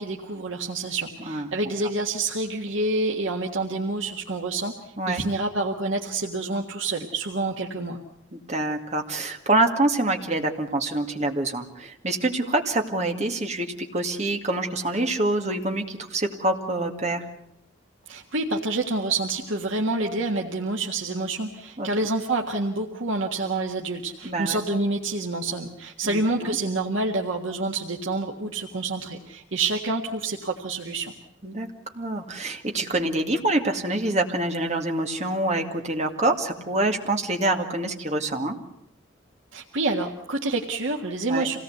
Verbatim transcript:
Qui découvrent leurs sensations. Mmh, Avec des d'accord. exercices réguliers et en mettant des mots sur ce qu'on ressent, il Ouais. finira par reconnaître ses besoins tout seul, souvent en quelques mois. D'accord. Pour l'instant, c'est moi qui l'aide à comprendre ce dont il a besoin. Mais est-ce que tu crois que ça pourrait aider si je lui explique aussi comment je ressens les choses, ou il vaut mieux qu'il trouve ses propres repères? Oui, partager ton ressenti peut vraiment l'aider à mettre des mots sur ses émotions, car OK. les enfants apprennent beaucoup en observant les adultes, une Bah ouais. sorte de mimétisme en somme. Ça lui montre que Mmh. c'est normal d'avoir besoin de se détendre ou de se concentrer, et chacun trouve ses propres solutions. D'accord. Et tu connais des livres où les personnages, ils apprennent à gérer leurs émotions, à écouter leur corps? Ça pourrait, je pense, l'aider à reconnaître ce qu'il ressent, hein? Oui, alors, côté lecture, les Ouais. émotions